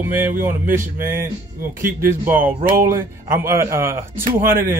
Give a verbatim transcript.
Man, we on a mission, man. We're gonna keep this ball rolling. I'm at uh, two hundred